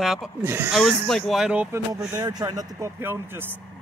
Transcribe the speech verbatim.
I was like wide open over there, trying not to go uphill and just